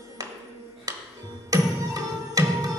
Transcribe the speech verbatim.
(no speech)